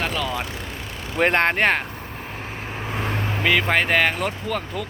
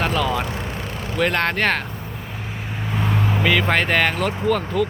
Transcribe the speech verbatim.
ตลอดเวลาเนี้ยมีไฟแดงรถพ่วงทุก